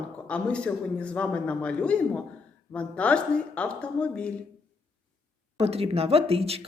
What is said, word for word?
А ми сьогодні з вами намалюємо вантажний автомобіль. Потрібна водичка,